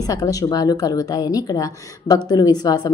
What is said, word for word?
సకల శుభాలు కలుగుతాయని ఇక్కడ భక్తులు విశ్వాసం.